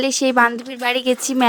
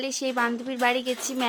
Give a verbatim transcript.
সেই বান্ধবীর বাড়ি গেছি